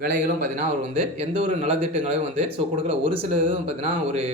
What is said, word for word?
வேலைகளும் பார்த்தீங்கன்னா அவர் வந்து எந்த ஒரு நலத்திட்டங்களையும் வந்து ஸோ கொடுக்கல. ஒரு சில இது பார்த்தீங்கன்னா ஒரு